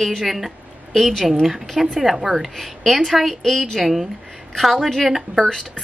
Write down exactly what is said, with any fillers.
Asian aging, I can't say that word, anti-aging collagen burst